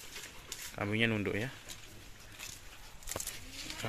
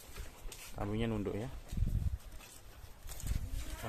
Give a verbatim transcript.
Kambingnya nunduk ya.